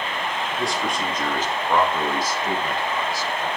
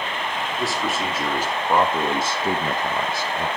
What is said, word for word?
This procedure is properly stigmatized and